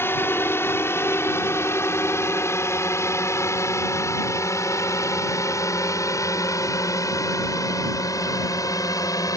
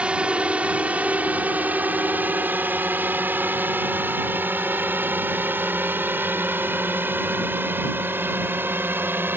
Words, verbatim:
(no speech)